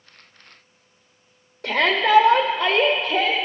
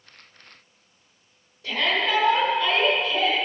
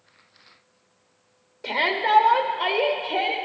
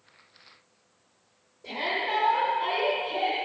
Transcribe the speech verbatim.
ten dollars? Are you kidding?